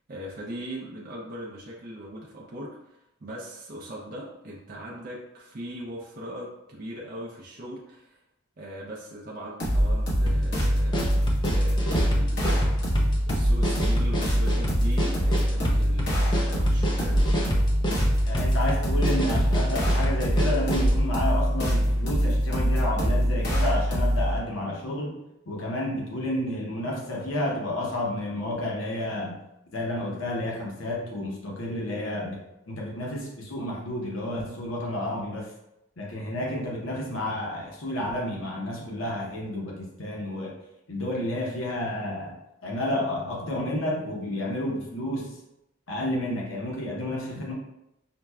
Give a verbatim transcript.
آه، فدي من اكبر المشاكل اللي موجوده في ابورك. بس قصاد ده انت عندك في وفره كبيره قوي في الشغل. آه، بس طبعا طبعا يعني انت عايز تقول ان ابدا حاجه زي كده لازم يكون معايا اصلا فلوس اشتري بيها عملات زي كده عشان ابدا اقدم على شغل، وكمان بتقول ان المنافسه فيها هتبقى اصعب من المواقع اللي هي زي اللي انا قلتها اللي هي خمسات ومستقل، اللي هي بت... انت بتنافس في سوق محدود اللي هو السوق الوطني العربي بس. لكن هناك انت بتنافس مع السوق العالمي، مع الناس كلها، هند وباكستان والدول اللي هي فيها عمالة أكتر منك وبيعملوا بفلوس أقل منك، يعني ممكن يقدموا نفس الخدمة.